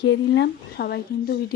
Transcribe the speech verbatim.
দেখিয়ে দিলাম। সবাই কিন্তু ভিডিও